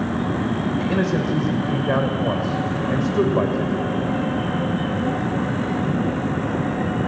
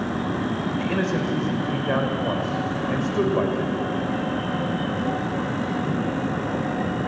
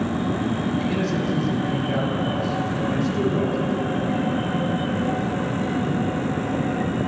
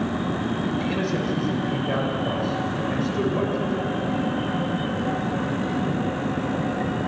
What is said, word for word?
Innocence is in character once, and stood by it.